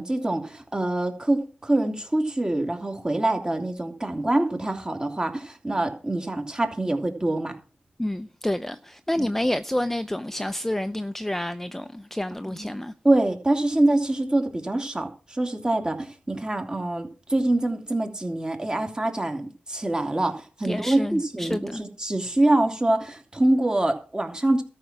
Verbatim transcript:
这种呃客客人出去然后回来的那种感官不太好的话，那你想差评也会多嘛。嗯，对的。那你们也做那种像私人定制啊那种这样的路线吗？对，但是现在其实做的比较少。说实在的，你看，嗯、最近这么这么几年，A I 发展起来了，很多事也是，是的。情就是只需要说通过网上